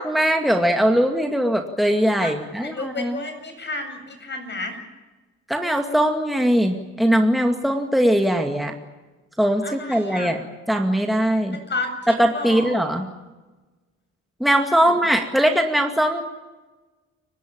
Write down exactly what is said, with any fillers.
แม่เดี๋ยวไว้เอารูปให้ดูแบบตัวใหญ่น่าถ่ายรูปไปรักด้วยมีพันมีพันนะก็แมวส้มไงไอ้น้องแมวส้มตัวใหญ่ๆอ่ะเขาชื่ออะไรพันธุ์อะไรอ่ะอ่ะจำไม่ได้สกอตทิสกอตติชเหรอแมวส้มอ่ะเขาเรียกกันแมวส้ม